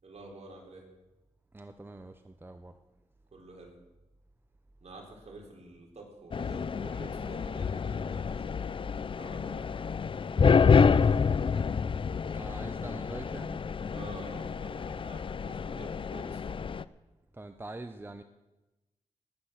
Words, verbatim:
ايه الاخبار؟ عامل ايه؟ انا تمام يا باشا، انت إيه اخبارك؟ كله حلو. انا عارفك خبير في الطبخ وكده وبتفهم في المطبخ يعني. آه، عايز تعمل دايت يعني؟ اه، عايز اعمل دايت كويس. طب انت عايز يعني